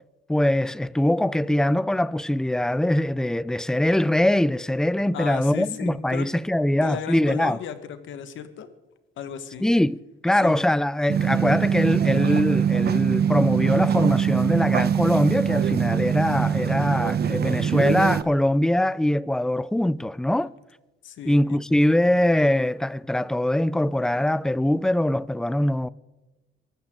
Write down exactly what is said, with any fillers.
pues estuvo coqueteando con la posibilidad de, de- de ser el rey, de ser el Ah, emperador sí, de los sí. Creo países que que había era en liberado. Colombia, creo que era cierto. Algo así. Sí, claro, o Sí. sea, la- eh, acuérdate que él, él- él promovió la formación de la Gran Colombia, que al final era, era eh, Venezuela, Colombia y Ecuador juntos, ¿no? Sí. Y Inclusive ta- trató de incorporar a Perú, pero los peruanos no.